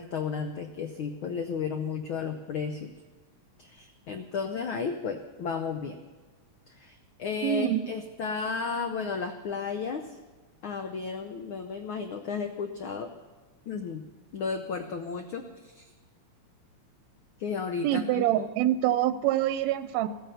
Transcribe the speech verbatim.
restaurantes que sí, pues le subieron mucho a los precios. Entonces ahí pues vamos bien. Eh, mm. Está, bueno, las playas abrieron, me, me imagino que has escuchado uh-huh. lo de Puerto Mocho. Que ahorita... Sí, pero en todos puedo ir en familia.